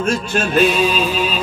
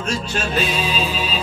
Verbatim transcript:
चले